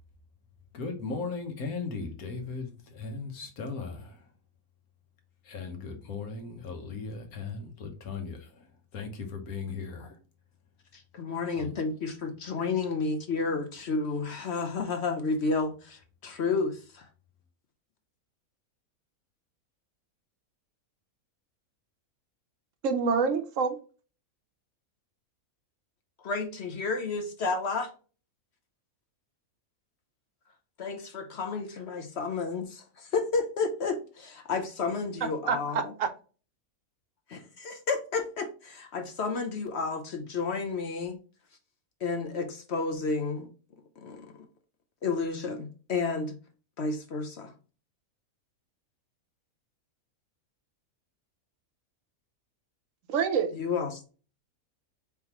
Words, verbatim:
Good morning, Andy, David, and Stella. And good morning, Aaliyah and Latanya. Thank you for being here. Good morning, and thank you for joining me here to uh, reveal truth. Good morning, folks. Great to hear you, Stella. Thanks for coming to my summons. I've summoned you all. I've summoned you all to join me in exposing mm, illusion and vice versa. Bring it. You all,